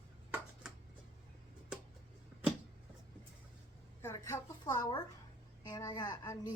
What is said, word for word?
Got a cup of flour, and I got I need